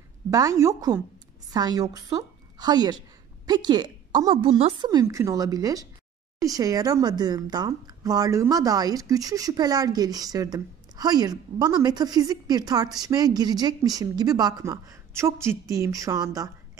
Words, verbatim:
Ben yokum. Sen yoksun. Hayır. Peki ama bu nasıl mümkün olabilir? Bir işe yaramadığımdan varlığıma dair güçlü şüpheler geliştirdim. Hayır, bana metafizik bir tartışmaya girecekmişim gibi bakma. Çok ciddiyim şu anda.